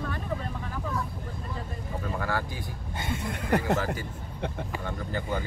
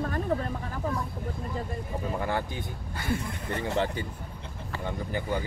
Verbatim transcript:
Makan nggak boleh makan apa bang? Buat ngejaga itu. Nggak boleh makan hati sih. Jadi ngebatin. Alhamdulillah punya keluarga.